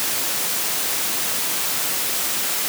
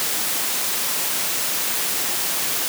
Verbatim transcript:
(no speech)